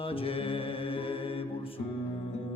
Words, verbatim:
gemul